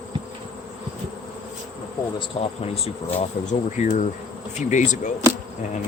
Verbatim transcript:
I'm gonna pull this top honey super off. I was over here a few days ago and